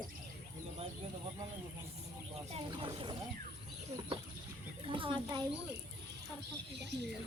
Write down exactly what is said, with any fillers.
খাওয়া টাইম